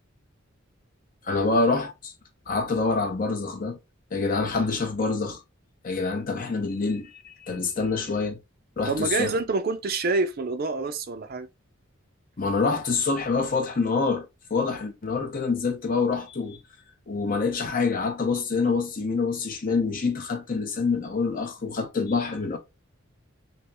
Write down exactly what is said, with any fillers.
انا بقى رحت قعدت ادور على البرزخ ده. يا جدعان حد شاف برزخ؟ يا جدعان طب احنا بالليل، طب استنى شويه. طب رحت ما جايز الصبح. انت ما كنتش شايف من الاضاءة بس ولا حاجة. ما انا رحت الصبح بقى في وضح النهار، في وضح النهار كده نزلت بقى ورحت و... وما لقيتش حاجه. قعدت ابص هنا ابص يمين ابص شمال، مشيت اخدت اللسان من اوله لاخره وخدت البحر من